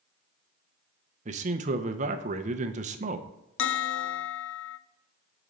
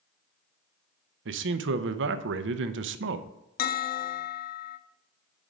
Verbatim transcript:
They seem to have evaporated into smoke.